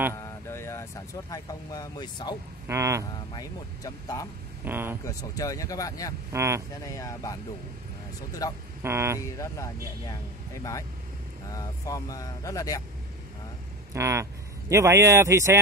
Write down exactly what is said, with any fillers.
à, đời à, sản xuất hai không một sáu, à. À, máy một chấm tám, à. Cửa sổ trời nha các bạn nhé. À. Xe này à, bản đủ à, số tự động, à. Đi rất là nhẹ nhàng, êm ái, à, form à, rất là đẹp. À. À. Như vậy thì xe